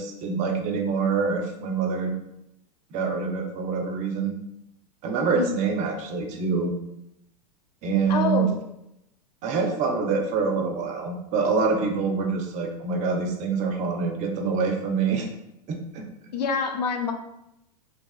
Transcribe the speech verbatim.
didn't like it anymore, or if my mother got rid of it for whatever reason. I remember its name actually too, and Oh. I had fun with it for a little while, but a lot of people were just like, "Oh my god, these things are haunted. Get them away from me." Yeah, my mom